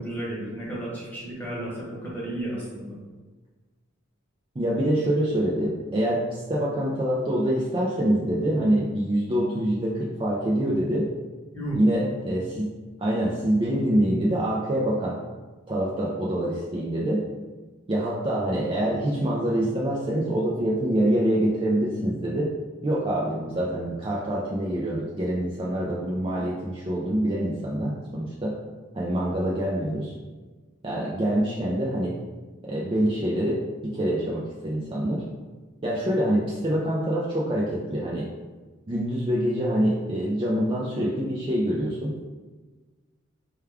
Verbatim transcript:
ucuza gelir. Ne kadar çift kişilik ayarlarsak o kadar iyi aslında. Ya bir de şöyle söyledi. Eğer size bakan tarafta oda isterseniz dedi hani bir yüzde otuz yüzde kırk fark ediyor dedi. Yuh. Yine e, siz aynen siz beni dinleyin dedi. Arkaya bakan taraftan odalar isteyin dedi. Ya hatta hani eğer hiç manzara istemezseniz oda fiyatını yarı yarıya getirebilirsiniz dedi. Yok abi dedim zaten kar tatiline geliyoruz. Gelen insanlar da bunun maliyetin işi olduğunu bilen insanlar sonuçta. Hani mangala gelmiyoruz. Yani gelmişken de hani e, belli şeyleri bir kere yaşamak ister insanlar. Ya şöyle hani piste bakan taraf çok hareketli. Hani gündüz ve gece hani e, camından sürekli bir şey görüyorsun.